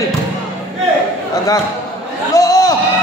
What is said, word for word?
Agak. Lo.